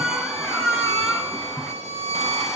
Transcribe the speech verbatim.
(no speech)